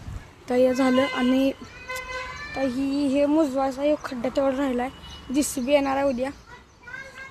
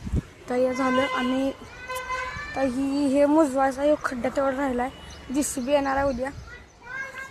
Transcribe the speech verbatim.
काही झालं आणि काही हे मुजवायचा एक खड्डा तेवढा राहिला आहे. जी सी बी येणार आहे उद्या.